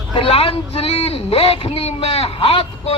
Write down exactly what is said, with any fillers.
तिलांजलि लेखनी में हाथ को